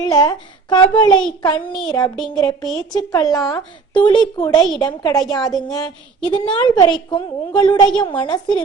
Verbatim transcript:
கவலை, கண்ணீர் அப்படிங்கிற பேச்சுக்கெல்லாம் துளி கூட இடம் கிடையாதுங்க. இது நாள் வரைக்கும் உங்களுடைய மனசில்